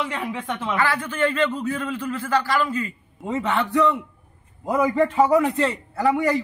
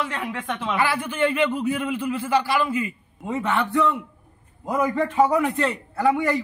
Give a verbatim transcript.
দেখান বেচা তোমার আর আজ তো এইবে গুগিরে বলে তুলবেছে তার কারণ কি ওই ভাবছং ওর ওইবে ঠগন হইছে এলা মুই এই